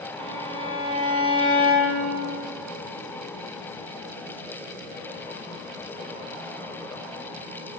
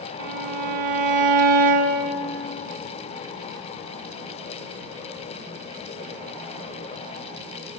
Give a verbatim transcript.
(no speech)